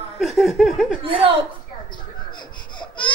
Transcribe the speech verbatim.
Yerok.